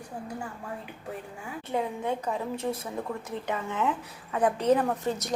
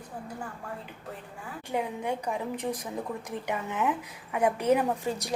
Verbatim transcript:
வந்து நான் அம்மா வீட்டுக்கு போயிருந்தேன். வீட்டில் வந்து கரும்பு ஜூஸ் வந்து கொடுத்து விட்டாங்க. அது அப்படியே நம்ம ஃப்ரிட்ஜில்